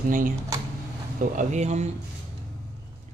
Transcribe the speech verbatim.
नहीं है। तो अभी हम